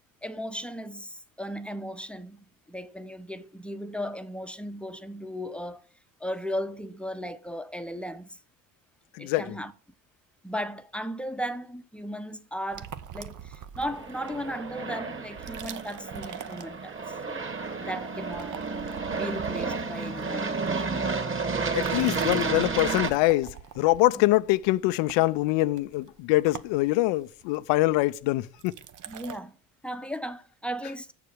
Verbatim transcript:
Emotion is an emotion. Like when you get give it a emotion quotient to a, a real thinker like uh, L L Ms, it can Exactly. happen. But until then, humans are like not not even until then, like human touch need human touch. That cannot be replaced by any technology. At least when, when a person dies, robots cannot take him to Shamshan Bhumi and uh, get his, uh, you know, f- final rites done. Yeah, yeah. At least